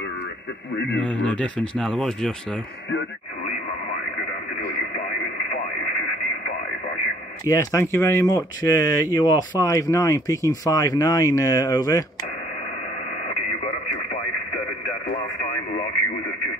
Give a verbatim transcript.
No, no difference now, there was just though. Yes, thank you very much. Uh, you are five nine, peaking five nine, uh, over. Okay, you got up to five seven that last time, launch you with a